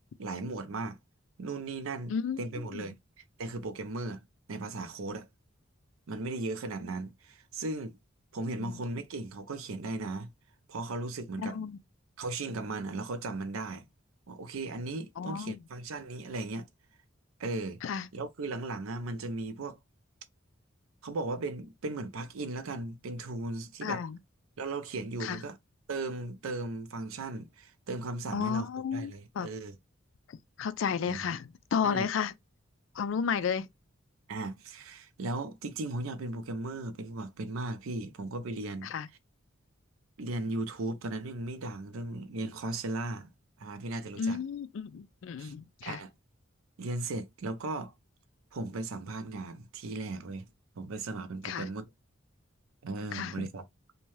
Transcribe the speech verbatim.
หลายหมวดมากนู่นนี่นั่นอืเต็มไปหมดเลยมแต่คือโปรแกรมเมอร์ในภาษาโค้ดอะมันไม่ได้เยอะขนาดนั้นซึ่งผมเห็นบางคนไม่เก่งเขาก็เขียนได้นะเพราะเขารู้สึกเหมือนกับได้เขาชินกับมันอะแล้วเขาจำมันได้ว่าโอเคอันนี้อ๋อต้องเขียนฟังก์ชันนี้อะไรเงี้ยเออแล้วค่ะคือหลังๆอะมันจะมีพวกเขาบอกว่าเป็นเป็นเหมือนปลั๊กอินแล้วกันเป็น tools ที่แบบอ่าเราเราเขียนอยู่มันก็ค่ะเติมเติมฟังก์ชันเติมคำสั่อ๋งให้เราครบได้อเลยเออ เข้าใจเลยค่ะต่ออืมเลยค่ะความรู้ใหม่เลยอ่าแล้วจริงๆผมอยากเป็นโปรแกรมเมอร์เป็นหวักเป็นมากพี่ผมก็ไปเรียนค่ะเรียน YouTube ตอนนั้นยังไม่ดังเรื่องเรียนคอร์สเซล่าอ่าพี่น่าจะอืรู้จักมอืมอืมอืมอ่าค่ะเรียนเสร็จแล้วก็ผมไปสัมภาษณ์งานที่แรกเว้ยผมไปสมัครเป็นโปรแกรมเมอร์ค่ะเออบริค่ะษัท